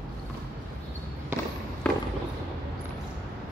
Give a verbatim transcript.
(no speech)